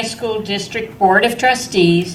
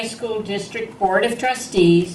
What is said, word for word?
School District Board of Trustees